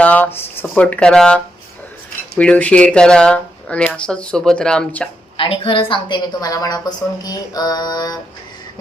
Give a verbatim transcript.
Support करा, video share करा आणि असंच सोबत राहा आमच्या. आणि खरं सांगते मी तुम्हाला मनापासून की